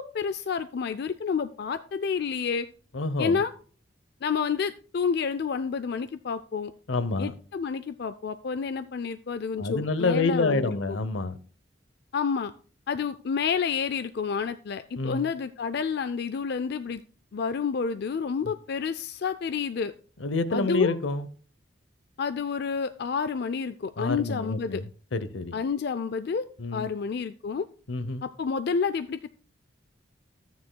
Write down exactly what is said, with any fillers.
பெருசா இருக்குமா? இதுவரைக்கும் நம்ம பார்த்ததே இல்லையே! ஓஹோ! ஏன்னா, நம்ம வந்து தூங்கி எழுந்து ஒன்பது மணிக்கு பார்ப்போம். ஆமா. எட்டு மணிக்கு பார்ப்போம். அப்போ வந்து என்ன பண்ணியிருக்கோம், அது அது கொஞ்சம் நல்ல மேல வெயில் ஆயிடுங்க. இருக்கும். ஆமா. ஆமா. அது மேல ஏறி இருக்கும் வானத்துல. இப்போ வந்து ம். அது கடல் அந்த இதுலருந்து இப்டி வரும்பொழுது ரொம்ப பெருசா தெரியுது. அது எத்தன மணி அதுவும் இருக்கும்? அது ஒரு ஆறு மணி இருக்கும். ஆறு மணி. ஓகே. அஞ்சு ஐம்பது சரி, சரி. அஞ்சு ஐம்பது ம். ஆறு மணி இருக்கும். ம்ஹ்ம். அப்போ முதல்ல அது எப்டி தெ